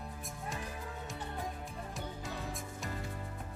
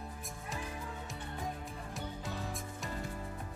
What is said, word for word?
(no speech)